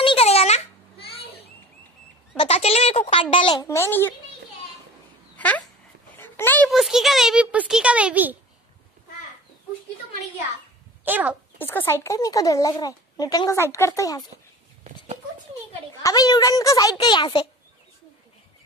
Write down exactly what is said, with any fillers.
नहीं करेगा ना? बता चले मेरे को काट डाले। मैं नहीं। हाँ नहीं, पुस्की का बेबी, पुस्की का बेबी। हाँ, पुस्की तो मर गया। ए भाव, इसको साइड कर, मेरे को डर लग रहा है। न्यूटन को साइड कर तो यहाँ से। कुछ नहीं करेगा। अबे न्यूटन को साइड कर यहाँ से।